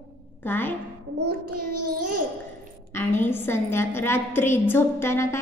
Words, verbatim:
काय? आणि संध्या रात्री झोपताना काय